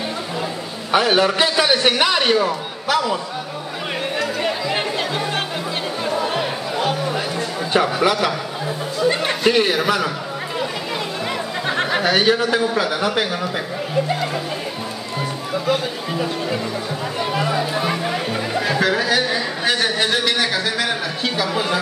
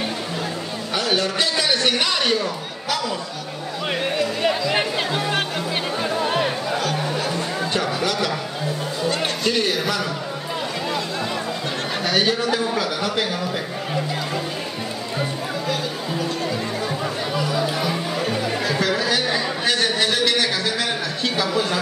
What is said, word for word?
A ver, la orquesta del escenario. Vamos. Chao, plata. Sí, hermano. Eh, yo no tengo plata, no tengo, no tengo. Pero ese, ese tiene que hacerme las chicas, pues.